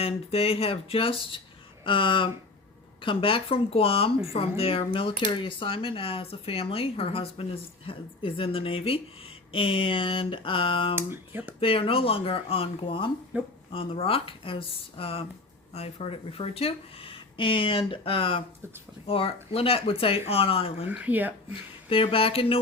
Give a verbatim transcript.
and they have just uh, come back from Guam mm-hmm. from their military assignment as a family. Her mm-hmm. husband is is in the Navy, and um, yep. they are no longer on Guam. Nope. On the Rock, as uh, I've heard it referred to, and uh, That's funny. Or Lynette would say on island. Yep. They're back in New